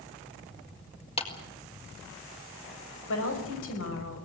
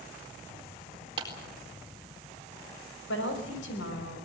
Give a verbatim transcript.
But I'll see tomorrow.